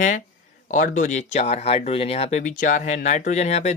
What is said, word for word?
है और दो ये चार हाइड्रोजन यहाँ पे भी चार है, नाइट्रोजन यहाँ पे